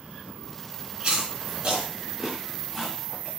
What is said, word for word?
(no speech)